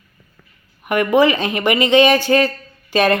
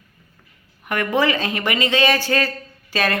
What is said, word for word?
હવે બોલ અહીં બની ગયા છે. ત્યારે